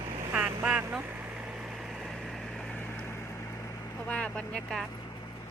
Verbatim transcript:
ผ่านบ้างเนาะเพราะว่าบรรยากาศ